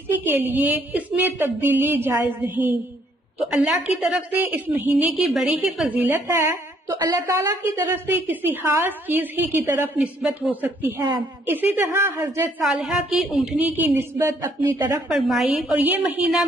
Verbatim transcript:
किसी के लिए इसमें तब्दीली जायज नहीं। तो अल्लाह की तरफ से इस महीने की बड़ी ही फजीलत है। तो अल्लाह ताला की तरफ से किसी खास चीज ही की तरफ निस्बत हो सकती है। इसी तरह हजरत सालेहा की ऊँटनी की निस्बत अपनी तरफ फरमाई और ये महीना